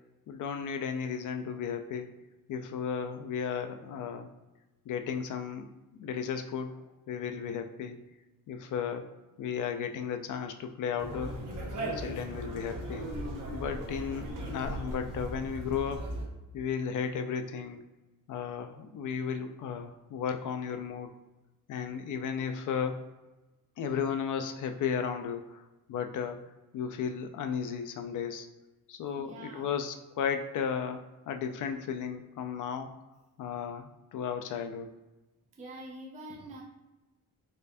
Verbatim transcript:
We don't need any reason to be happy. If uh, we are uh, getting some delicious food, we will be happy. If uh, we are getting the chance to play outdoor, the children will be happy. But in uh, but uh, when we grow up, we will hate everything. Uh, we will uh, work on your mood, and even if uh, everyone was happy around you, but uh, you feel uneasy some days. So it was quite uh, a different feeling from now uh, to our childhood. Yeah, even